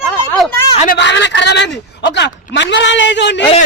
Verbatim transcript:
ఆమె బాగానే కర్రమైంది ఒక మన్మరాలు